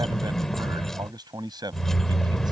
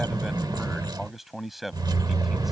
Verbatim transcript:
That event occurred August twenty-seventh, eighteen